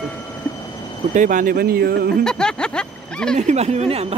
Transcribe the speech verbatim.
खुट्टै बाने पनि यो जुनै बाने पनि हामी